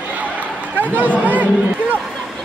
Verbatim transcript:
Go, go, Spain! Get up!